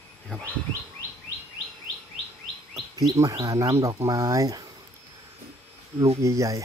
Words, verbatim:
ครับอภิมหาน้ำดอกไม้ลูกใหญ่ๆ